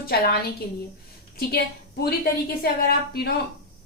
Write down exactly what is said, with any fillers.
चलाने के लिए, ठीक है। पूरी तरीके से अगर आप यू नो